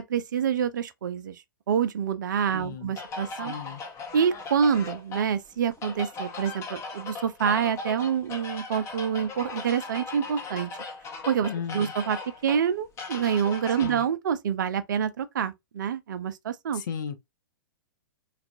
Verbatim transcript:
precisa de outras coisas, ou de mudar Sim, alguma situação. sim. E quando, né, se acontecer, por exemplo, o do sofá é até um um ponto impor interessante e importante, porque você tinha um Uhum. sofá pequeno, ganhou um Sim. grandão, então, assim, vale a pena trocar, né, é uma situação. Sim.